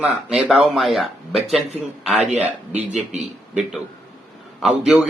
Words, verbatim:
നേതാവുമായ Bachchan Singh Arya B J P വിട്ടു. ഔദ്യോഗിക